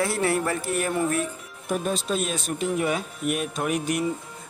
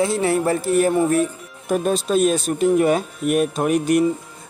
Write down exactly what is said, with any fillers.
ही नहीं बल्कि ये मूवी तो दोस्तों ये शूटिंग जो है ये थोड़ी दिन